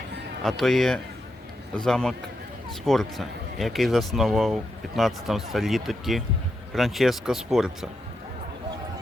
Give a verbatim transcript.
А то є замок Сфорца, який заснував в п'ятнадцятому столітті Франческо Сфорца.